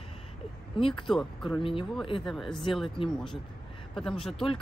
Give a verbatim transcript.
Никто, кроме него, этого сделать не может. Потому что только